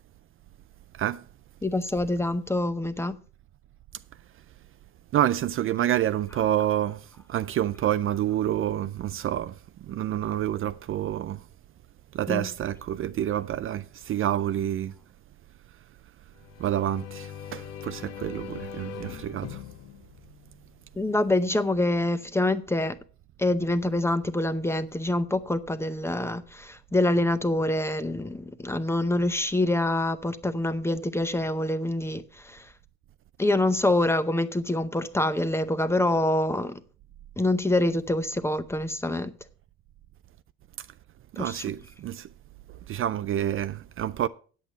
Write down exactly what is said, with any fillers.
Eh? Vi passavate tanto come età? No, nel senso che magari ero un po', anch'io un po' immaturo, non so, non, non avevo troppo la Mm. testa, ecco, per dire vabbè dai, sti cavoli, vado avanti. Forse è quello pure che mi ha fregato. Vabbè, diciamo che effettivamente eh, diventa pesante poi l'ambiente, diciamo un po' colpa del- dell'allenatore mm, a non, non riuscire a portare un ambiente piacevole, quindi io non so ora come tu ti comportavi all'epoca, però non ti darei tutte queste colpe, onestamente. No, Perciò. sì, nel s- diciamo che è un po'